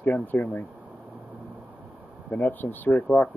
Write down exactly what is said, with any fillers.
again to me. Been up since three o'clock.